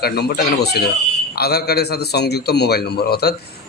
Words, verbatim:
Card নম্বরটা এখানে বসিয়ে দেবেন। আধার কার্ডের সাথে সংযুক্ত মোবাইল নম্বর, অর্থাৎ